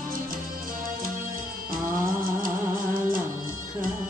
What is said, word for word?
Alangkah